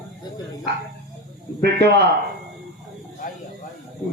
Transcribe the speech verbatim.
बेटवा